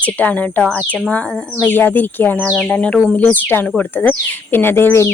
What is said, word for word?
വെച്ചിട്ടാണ് കേട്ടോ. അച്ഛമ്മ വയ്യാതിരിക്കുകയാണ്, അതുകൊണ്ട് തന്നെ റൂമിൽ വെച്ചിട്ടാണ് കൊടുത്തത്. പിന്നെ അതേ വലിയ